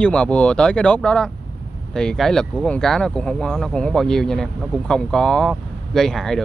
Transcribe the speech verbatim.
Nhưng mà vừa tới cái đốt đó đó thì cái lực của con cá nó cũng không nó cũng không bao nhiêu nha nè, nó cũng không có gây hại được.